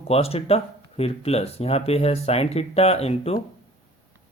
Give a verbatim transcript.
cos theta, फिर plus यहाँ पे है साइन थीटा इंटू